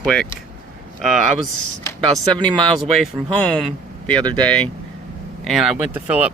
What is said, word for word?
quick. Uh, I was about seventy miles away from home the other day, and I went to fill up